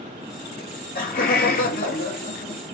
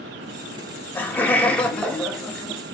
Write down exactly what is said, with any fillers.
(no speech)